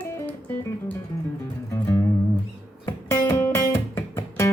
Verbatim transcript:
(no speech)